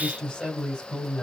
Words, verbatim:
This assembly is pulling